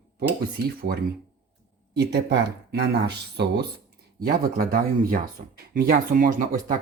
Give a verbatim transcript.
по оцій формі. І тепер на наш соус я викладаю м'ясо. М'ясо можна ось так